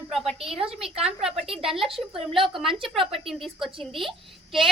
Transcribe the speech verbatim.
Property ఈ రోజు మీ Khan property ధనలక్ష్మీపురంలో ఒక మంచి ప్రాపర్టీని తీసుకొచ్చింది.